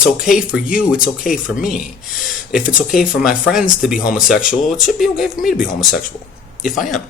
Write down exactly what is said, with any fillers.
It's okay for you, it's okay for me. If it's okay for my friends to be homosexual, it should be okay for me to be homosexual, if I am.